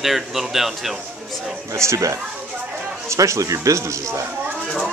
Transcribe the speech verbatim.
They're a little downhill, so. That's too bad. Especially if your business is that.